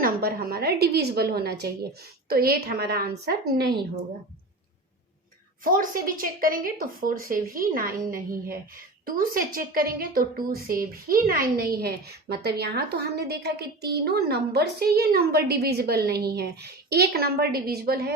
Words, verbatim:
Number हमारा divisible होना चाहिए, तो एट हमारा आंसर नहीं होगा। फोर से भी चेक करेंगे तो फोर से भी नाइन नहीं है, टू से चेक करेंगे तो टू से भी नाइन नहीं है। मतलब यहाँ तो हमने देखा कि तीनों नंबर से ये नंबर डिविजिबल नहीं है, एक नंबर डिविजिबल है